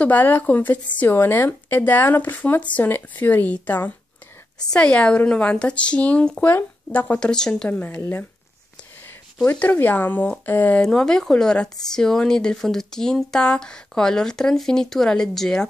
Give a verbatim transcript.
bella la confezione ed è una profumazione fiorita, sei e novantacinque euro da quattrocento millilitri. Poi troviamo eh, nuove colorazioni del fondotinta Color Trend finitura leggera